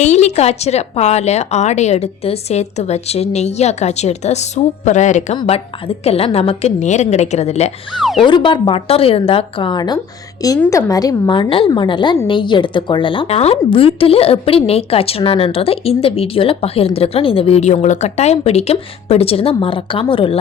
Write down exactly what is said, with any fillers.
Daily காய்ச்சிற பாலை ஆடை எடுத்து சேர்த்து வச்சு நெய்யாக காய்ச்சி எடுத்தால் சூப்பராக இருக்கும். பட் அதுக்கெல்லாம் நமக்கு நேரம் கிடைக்கிறது இல்லை. ஒரு பார் பட்டர் இருந்தால் காணும். இந்த மாதிரி மணல் மணலாக நெய் எடுத்துக்கொள்ளலாம். நான் வீட்டில் எப்படி நெய் காய்ச்சினான்றதை இந்த வீடியோவில் பகிர்ந்துருக்கிறேன். இந்த வீடியோ உங்களுக்கு கட்டாயம் பிடிக்கும். பிடிச்சிருந்தால் மறக்காமல் ஒரு